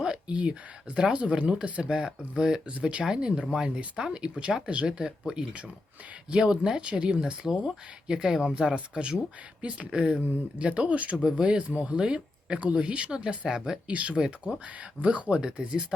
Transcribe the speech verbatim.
і зразу вернути себе в звичайний нормальний стан і почати жити по-іншому. Є одне чарівне слово, яке я вам зараз скажу, для того, щоб ви змогли екологічно для себе і швидко виходити зі стану